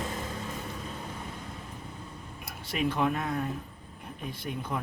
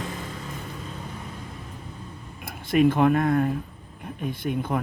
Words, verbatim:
ซีนคอหน้าไอซีนคอ